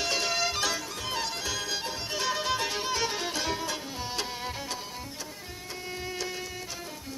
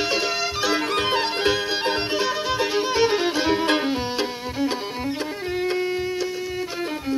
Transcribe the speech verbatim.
(no speech)